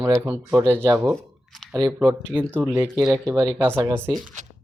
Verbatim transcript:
আমরা এখন প্লটে যাব আর এই প্লটটি কিন্তু লেকের একেবারে কাছাকাছি।